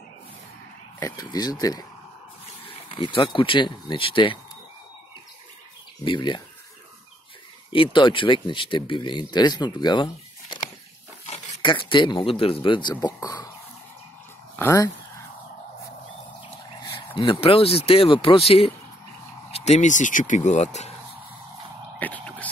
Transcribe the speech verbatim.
Ето, виждате ли? И това куче не чете Библия. И той човек не чете Библия. Интересно тогава, как те могат да разберат за Бог? А? Направо с тези въпроси ще ми се счупи главата. Ето тук.